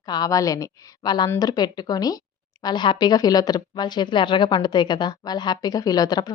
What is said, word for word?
కావాలని. వాళ్ళందరూ పెట్టుకొని వాళ్ళు హ్యాపీగా ఫీల్ అవుతారు. వాళ్ళ చేతులు ఎర్రగా పండుతాయి కదా! వాళ్ళు హ్యాపీగా ఫీల్ అవుతారు. అప్పుడు